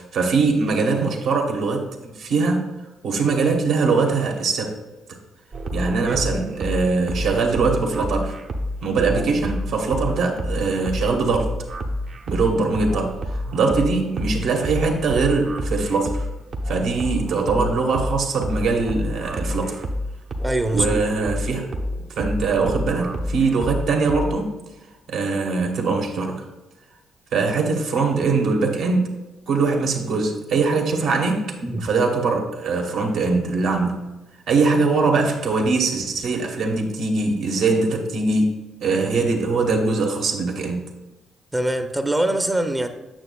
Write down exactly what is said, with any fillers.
ففي مجالات مشترك اللغات فيها، وفي مجالات لها لغتها الثابته. يعني انا مثلا آه، شغال دلوقتي بفلاتر موبايل ابلكيشن، ففلاتر ده آه، شغال بدارت بلغه برمجه دارت. دارت دي مش هتلاقيها في اي حته غير في فلاتر، فدي تعتبر لغه خاصه بمجال ال- الفلاتر. ايوه مظبوط. وفيها، فانت واخد بالك في لغات تانية برضه آه، تبقى مشتركه. فحته الفرونت اند والباك اند كل واحد ماسك جزء. اي حاجه تشوفها عينيك فده يعتبر فرونت اند اللي عامله. اي حاجه ورا بقى في الكواليس، ازاي الافلام دي بتيجي، ازاي الداتا بتيجي، آه، هي دي، هو ده الجزء الخاص بالباك اند. تمام. طب لو انا مثلا يعني